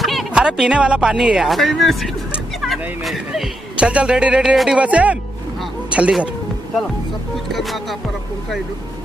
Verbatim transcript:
अरे पीने वाला पानी है यार। नहीं नहीं चल चल रेडी रेडी रेडी वसीम जल्दी कर। चलो सब कुछ करना था पर अब उनका ही